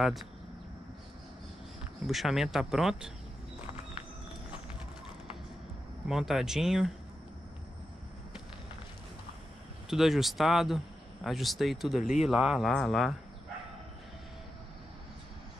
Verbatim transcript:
O buchamento tá pronto. Montadinho. Tudo ajustado. Ajustei tudo ali, lá, lá, lá.